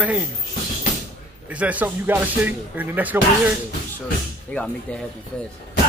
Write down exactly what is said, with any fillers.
Is that something you gotta see in the next couple of years? Yeah, sure. They gotta make that happen fast.